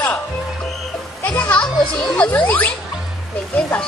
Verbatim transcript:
大家好，我是萤火虫姐姐，每天早上。